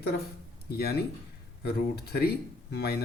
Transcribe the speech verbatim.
तरफ यानी root three minus